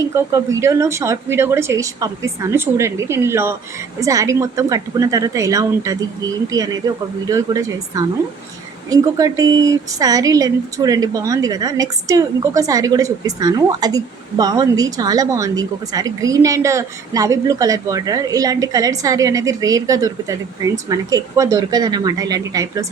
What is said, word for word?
ఇంకొక వీడియోలో short video కూడా చేసి పంపిస్తాను చూడండి. నేను లా శారీ మొత్తం కట్టుకున్న తర్వాత ఎలా ఉంటుంది ఏంటి అనేది ఒక వీడియో కూడా చేస్తాను. ఇంకొకటి శారీ లెంత్ చూడండి బాగుంది కదా. నెక్స్ట్ ఇంకొక శారీ కూడా చూపిస్తాను, అది బాగుంది, చాలా బాగుంది. ఇంకొక sari green and navy blue colour border. ఇలాంటి కలర్ శారీ అనేది రేర్గా దొరుకుతుంది ఫ్రెండ్స్, మనకి ఎక్కువ దొరకదు అనమాట ఇలాంటి టైప్లో.